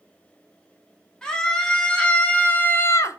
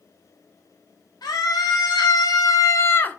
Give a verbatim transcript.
Ah!